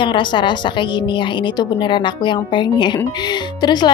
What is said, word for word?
yang rasa-rasa kayak gini ya, ini tuh beneran aku yang pengen. Terus